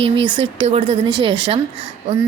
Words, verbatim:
green peas ഇട്ട് കൊടുത്തതിന് ശേഷം ഒന്ന്